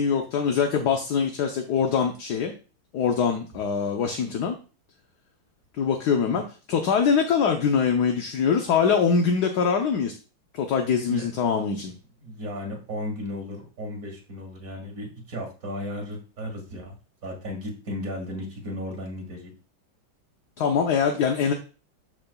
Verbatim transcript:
New York'tan özellikle Boston'a geçersek oradan şeye, oradan e, Washington'a. Dur bakıyorum hemen. Totalde ne kadar gün ayırmayı düşünüyoruz? Hala on günde kararlı mıyız? Total gezimizin evet. tamamı için. Yani on gün olur, on beş gün olur. Yani bir iki hafta ayarlarız ya. Zaten gittin geldin iki gün oradan gidecek. Tamam eğer yani en